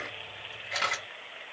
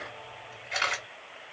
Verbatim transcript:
(no speech)